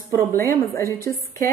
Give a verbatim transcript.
problemas, a gente esquece